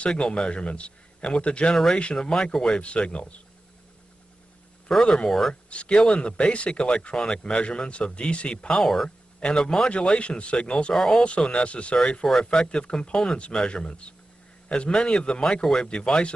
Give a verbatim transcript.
signal measurements and with the generation of microwave signals. Furthermore, skill in the basic electronic measurements of D C power and of modulation signals are also necessary for effective components measurements, as many of the microwave devices